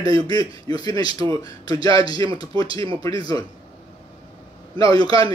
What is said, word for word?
You give, you finish to to judge him, to put him in prison. Now you can't